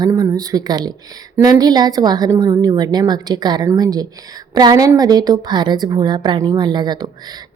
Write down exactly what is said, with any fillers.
म्हणून स्वीकारले. नंदीलाच वाहन म्हणून निवडण्यामागचे कारण म्हणजे प्राण्यांमध्ये तो फारच भोळा प्राणी मानला जातो.